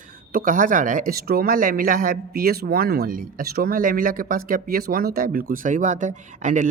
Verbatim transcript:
तो कहा जा रहा है स्ट्रोमा लैमेला है P S one only. Stroma lamella के पास क्या पी एस वन होता है? बिल्कुल सही बात है। एंड